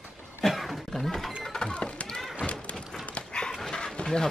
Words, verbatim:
Cảnh.